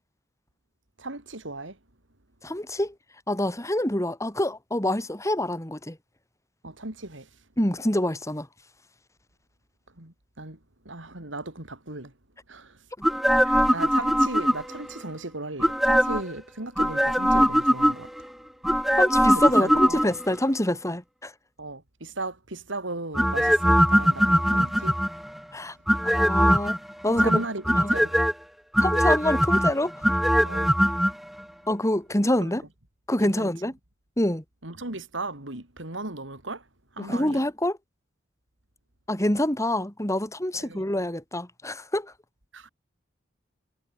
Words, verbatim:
참치 좋아해? 참치? 아, 나 회는 별로 안, 아, 그, 어, 맛있어. 회 말하는 거지. 어, 참치회. 응, 진짜 맛있잖아. 그럼 난, 아, 근데 나도 그럼 바꿀래. 나 참치, 나 참치 정식으로 할래. 참치 생각해보니까 참치를 너무 좋아하는 것 같아. 참치 비싸잖아. 참치 뱃살, 참치 뱃살. 어, 비싸 비싸고 맛있으니까. 아, 나는 참치 한 그럼 마리 통째로. 참치 한 마리 통째로? 아, 그거 괜찮은데? 그거 괜찮은데? 괜찮지? 응. 엄청 비싸. 뭐 백만 원 넘을걸? 어, 한 그 정도 마리에? 할걸? 아, 괜찮다. 그럼 나도 참치 음. 그걸로 해야겠다.